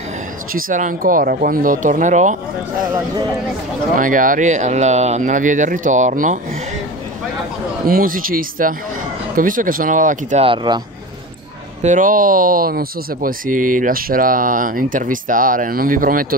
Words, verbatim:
Ci sarà ancora quando tornerò, magari alla, nella via del ritorno, un musicista che ho visto che suonava la chitarra, però non so se poi si lascerà intervistare, non vi prometto